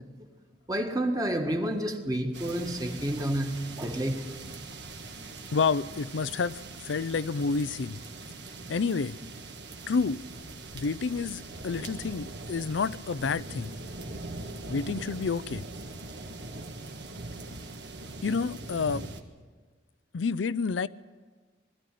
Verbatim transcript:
Why can't uh, everyone just wait for a second on a red light? Wow, it must have felt like a movie scene. Anyway, true, waiting is a little thing, is not a bad thing. Waiting should be okay. You know, uh, we wait in line